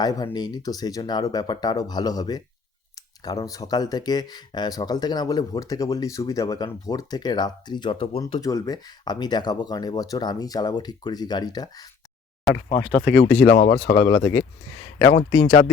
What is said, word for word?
Driver নেইনি, তো সেই জন্য আরও ব্যাপারটা আরও ভালো হবে। কারণ সকাল থেকে সকাল থেকে না বলে ভোর থেকে বললেই সুবিধা হবে, কারণ ভোর থেকে রাত্রি যত পর্যন্ত চলবে আমি দেখাবো, কারণ এবছর আমিই চালাবো ঠিক করেছি গাড়িটা। আর পাঁচটা থেকে উঠেছিলাম আবার সকালবেলা থেকে, এখন তিন চার দিন